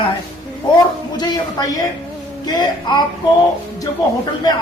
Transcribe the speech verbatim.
है। और मुझे ये बताइए कि आपको जब वो होटल में